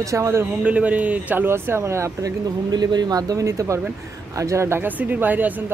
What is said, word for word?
হচ্ছে আমাদের home delivery চালু আছে, আপনারা কিন্তু হোম ডেলিভারির মাধ্যমে নিতে পারবেন। আর যারা ঢাকা সিটির বাইরে আছেন